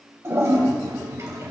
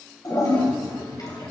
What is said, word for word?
(no speech)